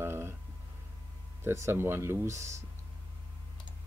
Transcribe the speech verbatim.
uh, that someone lose